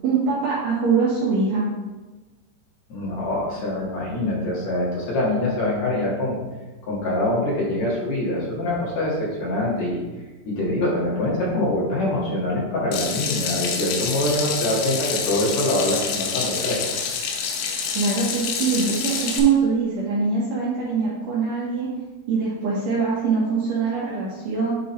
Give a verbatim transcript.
Un papá ajuró a su hija. No, o sea, imagínate, o sea, entonces la niña se va a encariñar con, con cada hombre que llega a su vida. Eso es una cosa decepcionante y, y te digo, también pueden ser como golpes emocionales para la niña. De cierto modo, ella no se da cuenta que todo eso la va a lastimar cuando crezca. Claro que sí, entonces es como tú dices, la niña se va a encariñar con alguien y después se va si no funciona la relación